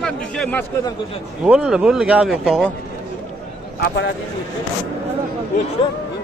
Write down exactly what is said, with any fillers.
Ben düşeyim Moskva'dan koşa düşeyim. Bo'ldi, bo'ldi, gap yo'q tog'a. Aparat